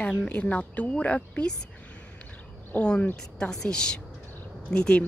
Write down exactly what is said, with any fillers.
ähm, in der Natur etwas. Und das ist nicht immer